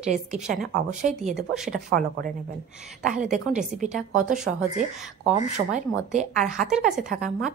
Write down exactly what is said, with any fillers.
ডেসক্রিপশানে অবশ্যই দিয়ে দেবো, সেটা ফলো করে নেবেন। তাহলে দেখুন রেসিপিটা কত সহজে কম সময়ের মধ্যে আর হাতের কাছে থাকা মাত্র